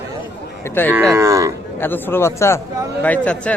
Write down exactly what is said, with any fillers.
এটা এটা এত ছোট বাচ্চা বাইশ চাচ্ছেন?